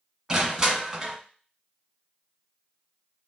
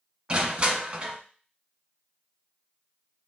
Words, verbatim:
(no speech)